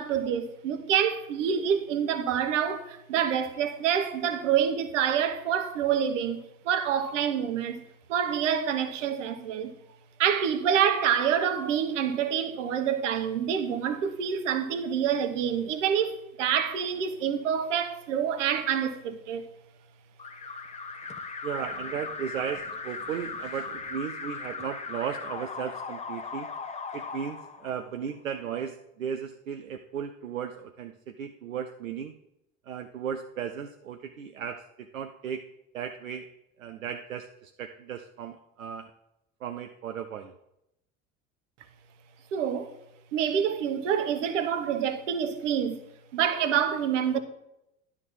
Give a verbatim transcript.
to this. You can feel it in the burnout, the restlessness, the growing desire for slow living, for offline moments, for real connections as well. And people are tired of being entertained all the time. They want to feel something real again, even if that feeling is imperfect, slow, and unscripted. Yeah, and that desire is hopeful, uh, but it means we have not lost ourselves completely. It means uh, beneath the noise, there's a still a pull towards authenticity, towards meaning, uh, towards presence. O T T apps did not take that way, and that just distracted us from uh, from it for a while. So, maybe the future isn't about rejecting screens, but about remembering.